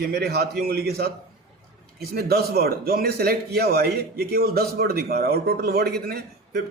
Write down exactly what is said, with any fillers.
कि मेरे हाथ की उंगली के साथ इसमें दस वर्ड जो हमने सेलेक्ट किया हुआ है ये ये केवल दस वर्ड दिखा रहा है और टोटल वर्ड कितने